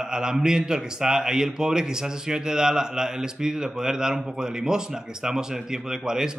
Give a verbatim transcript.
al hambriento, al que está ahí el pobre, quizás el Señor te da la, la, el espíritu de poder dar un poco de limosna, que estamos en el tiempo de Cuaresma.